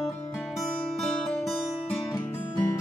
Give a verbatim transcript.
(no speech)